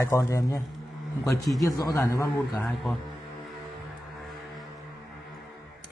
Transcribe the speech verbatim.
hai con cho em nhé, quay chi tiết rõ ràng cho bác luôn cả hai con.